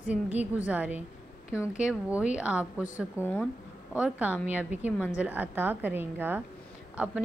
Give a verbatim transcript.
ज़िंदगी गुजारें, क्योंकि वही आपको सुकून और कामयाबी की मंजिल अता करेगा। अपने